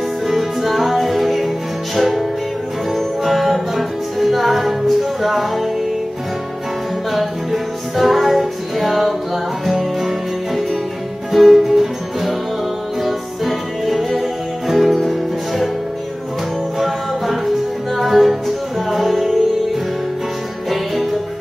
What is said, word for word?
สุดใจฉันไม่รู้ว่ามันจะนานเท่าไรมันดูสายที่ยาวไกลฉันไม่รู้ว่ามันจะนานเท่าไร